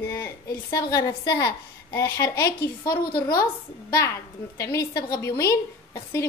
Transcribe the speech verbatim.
الصبغه نفسها حرقاكي في فروه الراس، بعد ما بتعملي الصبغه بيومين اغسلي